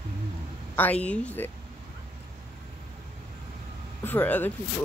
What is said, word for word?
I use it for other people.